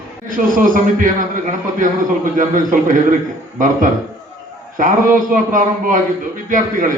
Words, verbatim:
ಗಣೇಶೋತ್ಸವ ಸಮಿತಿ ಏನಂದ್ರೆ ಗಣಪತಿ ಅಂದ್ರೆ ಸ್ವಲ್ಪ ಜನರಿಗೆ ಸ್ವಲ್ಪ ಹೆದರಿಕೆ ಬರ್ತಾರೆ. ಶಾರದೋತ್ಸವ ಪ್ರಾರಂಭವಾಗಿದ್ದು ವಿದ್ಯಾರ್ಥಿಗಳಿಗೆ